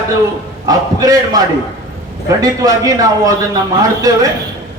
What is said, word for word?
Upgrade ಮಾಡಿ ಖಂಡಿತವಾಗಿ ನಾವು ಅದನ್ನ ಮಾಡ್ತೇವೆ.